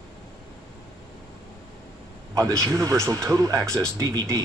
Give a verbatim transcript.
On this Universal Total Access D V D,